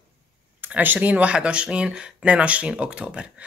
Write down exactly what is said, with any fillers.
عشرين واحد وعشرين اثنين وعشرين أكتوبر.